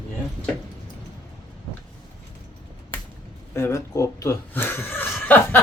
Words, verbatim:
Niye? Evet, koptu.